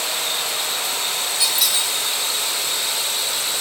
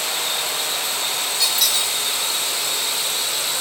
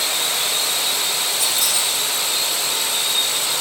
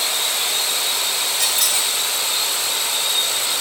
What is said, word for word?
(no speech)